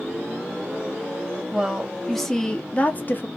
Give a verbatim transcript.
Well, you see, that's difficult.